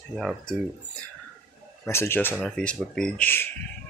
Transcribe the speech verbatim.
You have to message us on our Facebook page.